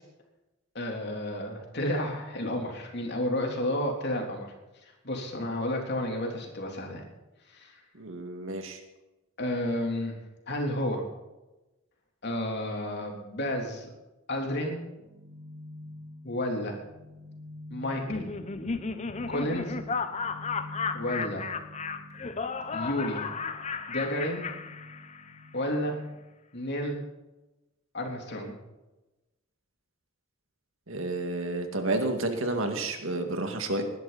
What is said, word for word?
آه طلع القمر. مين أول رائد فضاء طلع القمر؟ بص أنا هقول لك طبعا إجابات عشان تبقى سهلة يعني. ماشي. أم، هل هو آه باز ألدرين، ولا مايكل كولينز، ولا يوري جاجارين، ولا نيل أرمسترونج؟ آه، طب عيدهم تاني كده معلش ب- بالراحة شوية.